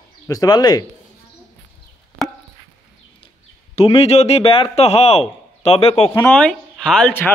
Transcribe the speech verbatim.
বুঝতে পারলে? তুমি যদি ব্যর্থ হও তবে কখনোই হাল ছাড়